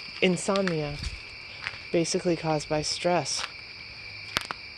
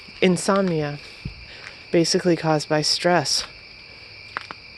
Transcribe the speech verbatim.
insomnia, basically caused by stress.